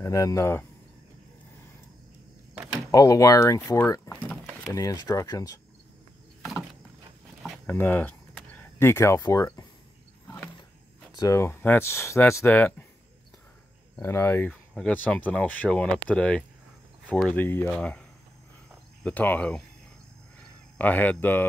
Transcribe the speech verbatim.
And then uh, all the wiring for it in the instructions. And the decal for it. So that's that's that. And I I got something else showing up today for the uh, the Tahoe. I had the